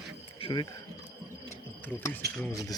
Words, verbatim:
Człowiek? Rotujcie krążę.